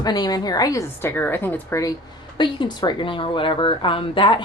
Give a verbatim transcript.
a name in here. I use a sticker. I think it's pretty. But you can just write your name or whatever. Um, that